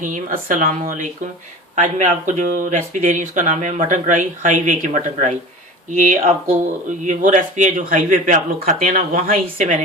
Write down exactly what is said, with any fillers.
अस्सलामुअलैकुम। आज मैं आपको जो रेसिपी दे रही हूँ उसका नाम है मटन कढ़ाई, हाईवे की मटन कढ़ाई। ये आपको ये वो रेसिपी है जो हाईवे पे आप लोग खाते हैं ना, वहाँ ही से मैंने